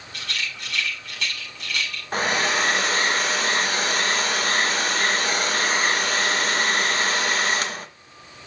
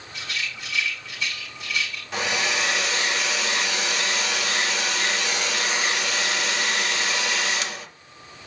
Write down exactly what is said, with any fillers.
(no speech)